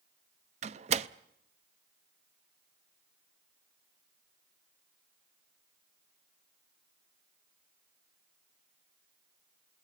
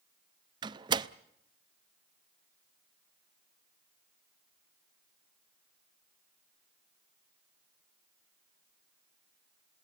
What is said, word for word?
(no speech)